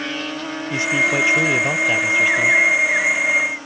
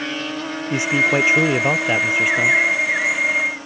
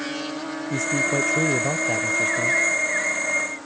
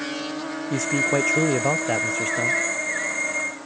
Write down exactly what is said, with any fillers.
You speak quite truly about that, Mister Stumpf.